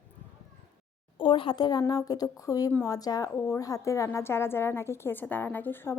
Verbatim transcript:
ওর হাতের রান্নাও কিন্তু খুবই মজা। ওর হাতের রান্না যারা, যারা নাকি খেয়েছে তারা নাকি সবাই